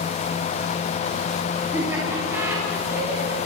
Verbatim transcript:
(no speech)